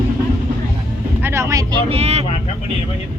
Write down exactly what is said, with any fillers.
เอาดอกไม้ติดเนี่ยสวัสดีครับวันนี้มาเห็น